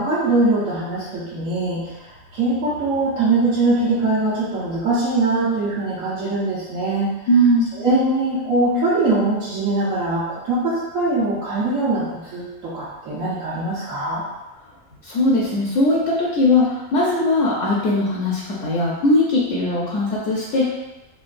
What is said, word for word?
若い同僚と話すときに、敬語とタメ口の切り替えがちょっと難しいなというふうに感じるんですね。うん。自然にこう距離を縮めながら言葉遣いを変えるようなコツとかって何かありますか？そうですね。そういった時は、まずは相手の話し方や雰囲気っていうのを観察して、